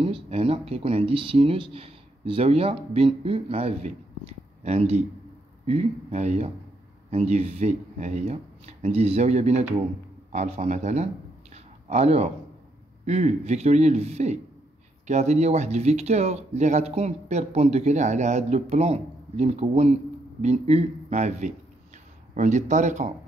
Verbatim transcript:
هنا كيكون عندي سينوس الزاويه بين او مع في. عندي او ها هي، عندي في ها هي، عندي الزاويه بيناتهم الفا مثلا. الوغ او فيكتوريال في كيعطي لي واحد الفيكتور اللي غتكون بيربونديكولار على هذا لو بلان اللي مكون بين او مع في. وعندي الطريقه